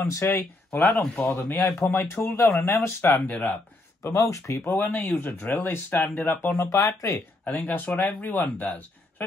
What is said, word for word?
and say, well, that don't bother me. I put my tool down and never stand it up. But most people, when they use a drill, they stand it up on a battery. I think that's what everyone does.